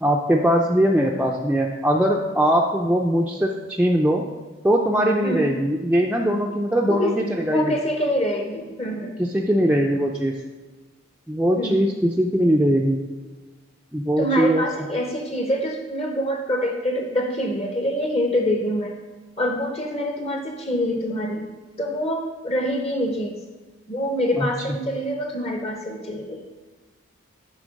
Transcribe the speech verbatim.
आपके पास भी है, मेरे पास भी है। अगर आप वो मुझसे छीन लो तो तुम्हारी भी नहीं हम्म। रहेगी, यही ना दोनों की, मतलब वो दोनों किसी की चली वो जाएगी। किसी की नहीं रहेगी। हम्म। किसी की नहीं रहेगी वो चीज। वो हम्म। चीज किसी की भी नहीं रहेगी। वो तुम्हारे पास चीज। एक ऐसी चीज है जो तुमने बहुत प्रोटेक्टेड रखी हुई है, ठीक है, ये हिंट दे रही हूँ मैं। और वो चीज मैंने तुम्हारे से छीन ली तुम्हारी, तो वो रहेगी नहीं चीज। वो मेरे पास से अच्छा। भी चली गई, वो तुम्हारे पास से भी चली गई।